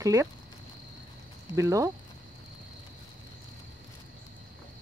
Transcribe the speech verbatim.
clip below.